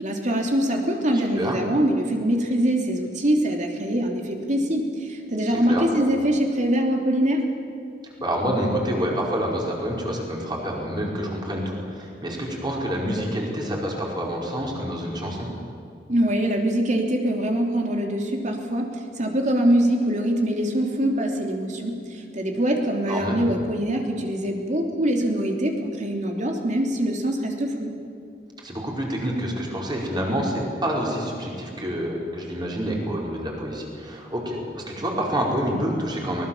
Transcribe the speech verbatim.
L'inspiration, ça compte, hein, bien Super. évidemment, mais le fait de maîtriser ces outils, ça aide à créer un effet précis. Tu as déjà C'est remarqué clair. ces effets chez Prévert ou Apollinaire? Bah, alors moi, de mon côté, ouais, parfois la base d'un poème, tu vois, ça peut me frapper avant même que je comprenne tout. Mais est-ce que tu penses que la musicalité, ça passe parfois avant le sens, comme dans une chanson? Oui, la musicalité peut vraiment prendre le dessus parfois. C'est un peu comme en musique où le rythme et les sons font passer l'émotion. Tu as des poètes comme Ah Mallarmé ou ouais? Apollinaire qui utilisaient beaucoup les sonorités pour créer une ambiance, même si le sens reste flou. C'est beaucoup plus technique que ce que je pensais, et finalement, c'est pas aussi subjectif que, que je l'imaginais, quoi, au niveau de la poésie. Ok, parce que tu vois, parfois un poème, il peut me toucher quand même.